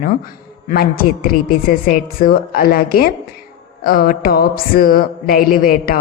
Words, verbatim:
మంచి three pieces sets, అలాగే tops, daily wear tops